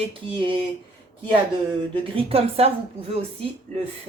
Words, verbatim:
qui, est, qui a de, de gris comme ça, vous pouvez aussi le faire.